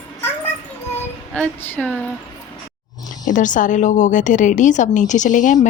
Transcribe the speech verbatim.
अच्छा, इधर सारे लोग हो गए थे रेडी, सब नीचे चले गए।